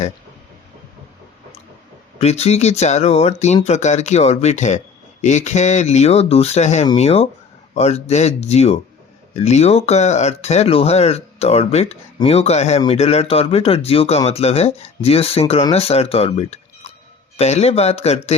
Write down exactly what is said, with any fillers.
है। पृथ्वी के चारों ओर तीन प्रकार की ऑर्बिट है। एक है लियो, दूसरा है मियो और है जियो। लियो का अर्थ है लोअर अर्थ ऑर्बिट, मियो का है मिडिल अर्थ ऑर्बिट और जियो का मतलब है जियोसिंक्रोनस अर्थ ऑर्बिट। पहले बात करते